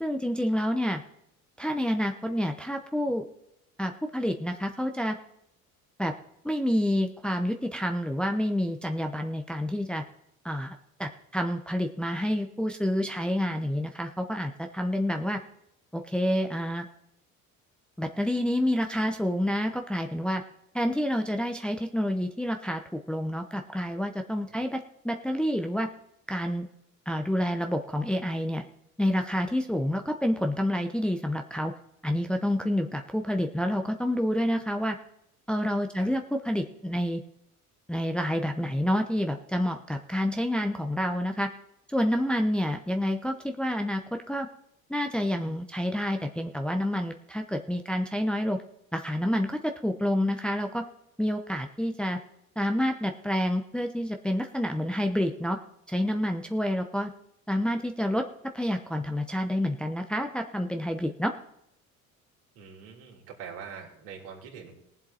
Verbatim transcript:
ซึ่งจริง ๆ แล้วเนี่ย ถ้าในอนาคตเนี่ย ถ้าผู้ อ่า ผู้ผลิตนะคะ เขาจะแบบไม่มีความยุติธรรม หรือว่าไม่มีจรรยาบรรณในการที่จะ อ่า จัดทำผลิตมาให้ผู้ซื้อใช้งาน อย่างงี้นะคะ เขาก็อาจจะทำเป็นแบบว่า โอเค อ่า แบตเตอรี่นี้มีราคาสูงนะ ก็กลายเป็นว่า แทนที่เราจะได้ใช้เทคโนโลยีที่ราคาถูกลงเนาะ กลับกลายว่าจะต้องใช้แบต แบตเตอรี่ หรือว่าการ อ่า ดูแลระบบของเอไอเนี่ยในราคาที่สูง แล้วก็เป็นผลกำไรที่ดีสำหรับเขา อันนี้ก็ต้องขึ้นอยู่กับผู้ผลิต แล้วเราก็ต้องดูด้วยนะคะว่า เอ่อ เราจะเลือกผู้ผลิตใน ในรายแบบไหนเนาะ ที่แบบจะเหมาะกับการใช้งานของเรานะคะ ส่วนน้ำมันเนี่ย ยังไงก็คิดว่าอนาคตก็น่าจะยังใช้ได้ แต่เพียงแต่ว่าน้ำมันถ้าเกิดมีการใช้น้อยลง ราคาน้ำมันก็จะถูกลงนะคะ แล้วก็มีโอกาสที่จะสามารถดัดแปลงเพื่อที่จะเป็นลักษณะเหมือนไฮบริดเนาะ ใช้น้ำมันช่วย แล้วก็สามารถที่จะลดทรัพยากรธรรมชาติได้เหมือนกันนะคะ ถ้าทำเป็นไฮบริดเนาะ อืม ก็แปลว่าในความคิดเห็น